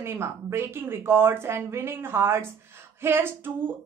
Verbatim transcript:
cinema, breaking records and winning hearts. Here's to